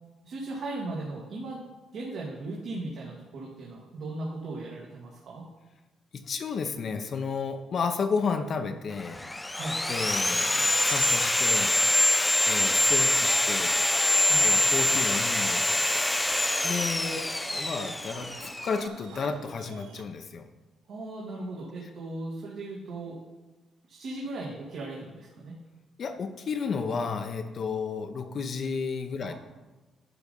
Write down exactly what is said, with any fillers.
集中入るまでの今現在のルーティンみたいなところっていうのはどんなことをやられてますか？は一応ですね、その、まあ、朝ごはん食べて、えー、い。散歩して、えーストレッチして、えーコーヒーを飲んで、で、まあ、だらそこからちょっとだらっと始まっちゃうんですよ。ああ、なるほど。えっと、それで言うと、しちじぐらいに起きられるんですかね。いや、起きるのは、えっと、ろくじぐらい。